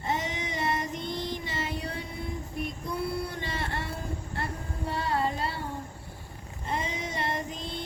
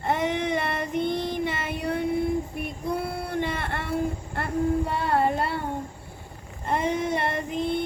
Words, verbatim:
الذين ينفقون أموالهم الذين